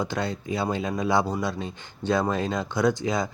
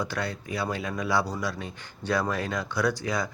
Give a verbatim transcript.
पत्र आहेत या महिलांना लाभ होणार नाही, ज्या महिला खरंच या